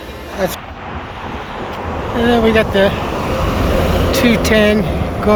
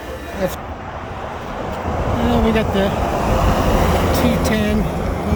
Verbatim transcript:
And then we got the two ten